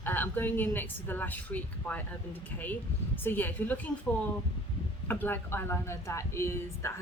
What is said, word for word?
Uh, I'm going in next to the Lash Freak by Urban Decay. So yeah, if you're looking for a black eyeliner that is that